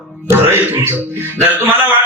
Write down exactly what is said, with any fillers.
खरंय तुमचं. जर तुम्हाला